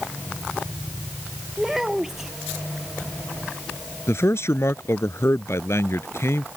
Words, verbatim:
Mouse. The first remark overheard by Lanyard came